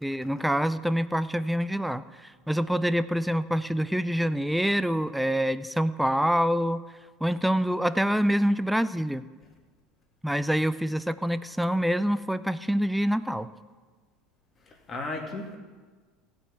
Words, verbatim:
E, no caso, também parte avião de lá. Mas eu poderia, por exemplo, partir do Rio de Janeiro, é, de São Paulo, ou então do, até mesmo de Brasília. Mas aí eu fiz essa conexão mesmo, foi partindo de Natal. Ai, que